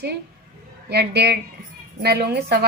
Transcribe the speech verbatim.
या डेढ़ मैं लूँगी सवा